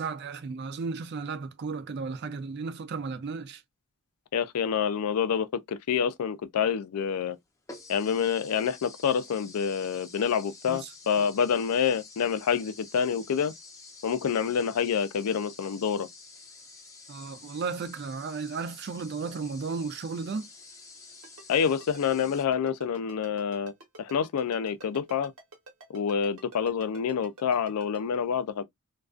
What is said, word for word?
سعد يا اخي، ما اظن شفنا لعبة كورة كده ولا حاجة، لينا فترة ما لعبناش. يا اخي انا الموضوع ده بفكر فيه اصلا، كنت عايز آه، يعني بما يعني احنا كتار اصلا ب- بنلعب وبتاع، بص. فبدل ما ايه نعمل حجز في التاني وكده، وممكن نعمل لنا حاجة كبيرة مثلا دورة. آه والله فكرة، عايز عارف شغل دورات رمضان والشغل ده. ايوه بس احنا هنعملها مثلا، آه، احنا اصلا يعني كدفعة، والدفعة الاصغر مننا وبتاع، لو لمينا بعض